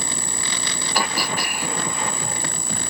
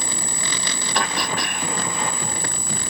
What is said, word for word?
(no speech)